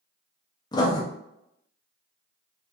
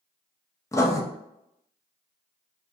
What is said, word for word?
(no speech)